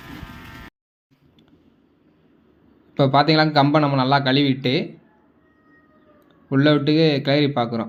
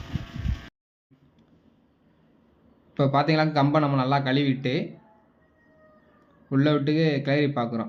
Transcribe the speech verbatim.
இப்போ பார்த்தீங்களா, கம்பை நம்ம நல்லா கழுவிட்டு உள்ளே விட்டு கிளறி பார்க்குறோம்.